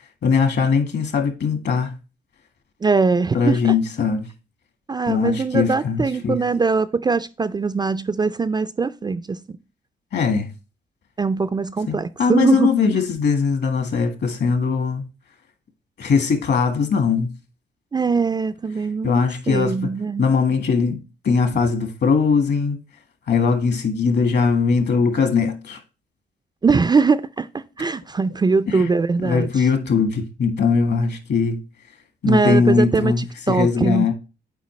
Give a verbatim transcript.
Eu nem achar nem quem sabe pintar É. pra gente, sabe? Ah, Eu mas acho que ainda ia dá ficar mais tempo, né, difícil. dela, porque eu acho que Padrinhos Mágicos vai ser mais pra frente, assim. É, É um pouco mais sim. Ah, complexo. mas eu não vejo esses desenhos da nossa época sendo reciclados, não. É, também Eu não acho que elas, sei, né? normalmente ele tem a fase do Frozen, aí logo em seguida já entra o Lucas Neto. Vai pro YouTube, é Vai pro verdade. YouTube. Então eu acho que não É, tem depois é muito tema esse TikTok. resgate.